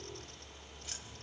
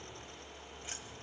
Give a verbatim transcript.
(no speech)